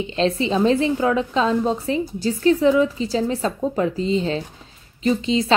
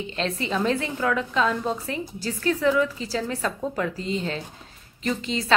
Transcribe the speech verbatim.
एक ऐसी amazing product का अनबॉक्सिंग जिसकी ज़रूरत किचन में सबको पड़ती ही है, क्योंकि